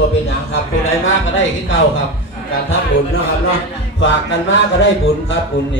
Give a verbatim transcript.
เป็นอย่างครับผู้ใดมากก็ได้ขึ้นเก่าครับการทำบุญนะครับเนาะฝากกันมากก็ได้บุญครับบุญนี่